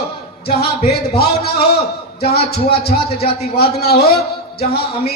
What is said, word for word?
जहां भेदभाव ना हो, जहां छुआछूत जातिवाद ना हो, जहां अमीर